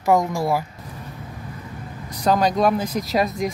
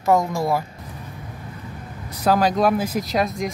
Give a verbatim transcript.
полно. Самое главное сейчас здесь